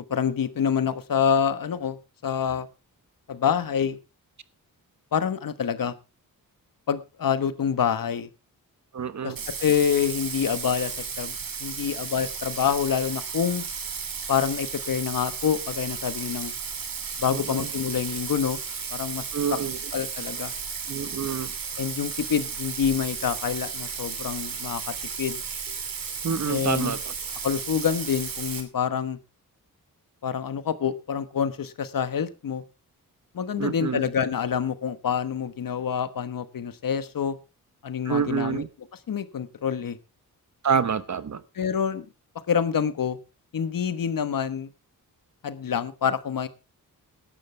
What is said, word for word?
Parang dito naman ako sa ano ko, sa sa bahay. Parang ano talaga, 'pag, ah, lutong bahay. Mm. Tas kasi hindi abala sa trab hindi abala sa trabaho lalo na kung parang nai-prepare na nga po kagaya ng sabi niyo ng bago pa Mm. magsimula yung linggo 'no, parang mas Mm. praktikal talaga. Mm. And yung tipid hindi maikakaila na sobrang makakatipid. Mm, tama, And tama. sa kalusugan din kung parang parang ano ka po, parang conscious ka sa health mo, maganda din Mm. talaga na alam mo kung paano mo ginawa, paano mo prinoseso, ano yung mga ginamit Mm. mo kasi may kontrol, eh. Tama, tama. Pero pakiramdam ko hindi din naman hadlang para kumain